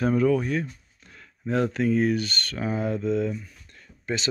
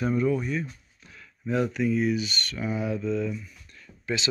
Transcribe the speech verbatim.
term at all here. And the other thing is uh, the best